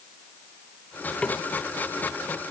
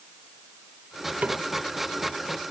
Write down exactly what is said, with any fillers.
(no speech)